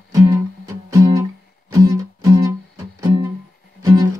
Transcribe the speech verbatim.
(no speech)